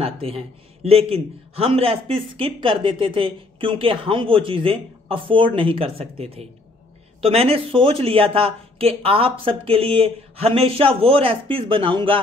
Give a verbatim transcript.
आते हैं, लेकिन हम रेसिपी स्किप कर देते थे क्योंकि हम वो चीज़ें अफोर्ड नहीं कर सकते थे। तो मैंने सोच लिया था कि आप सबके लिए हमेशा वो रेसिपीज बनाऊंगा